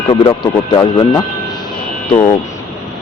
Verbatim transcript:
বিরক্ত করতে আসবেন না। তো